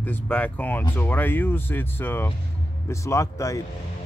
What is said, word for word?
this back on. So what I use, it's uh, this Loctite